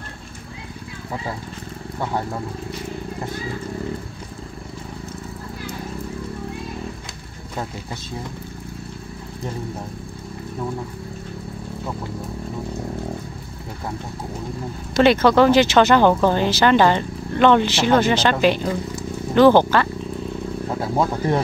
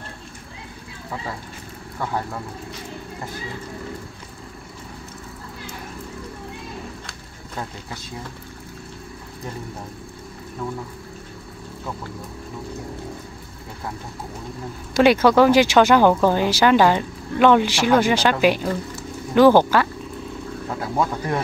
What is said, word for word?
có trời có hại lần cá xiên cá cái cá xiên gia đình đời nó nó có còn nhiều nó kia giờ cản cho cụ lên nên tôi lấy khâu công cho cho sao hậu rồi sáng đã lo xí lo ra sát bể ừ lưu hộp á.